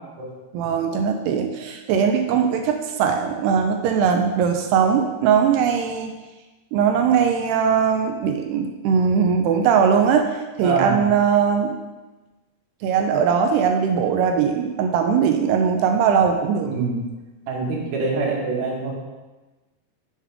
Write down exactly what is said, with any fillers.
Vâng, cho nó tiện. Thì em biết có một cái khách sạn mà nó tên là Đời Sống, nó ngay nó nó ngay uh, biển um, Vũng Tàu luôn á. Thì à. anh uh, thì anh ở đó thì anh đi bộ ra biển, anh tắm biển, anh muốn tắm bao lâu cũng được. Ừ. Anh thích cái đấy hay là cái anh không?